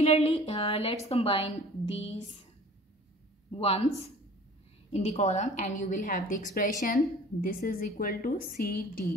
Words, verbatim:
Similarly, uh, let's combine these ones in the column and you will have the expression this is equal to C D.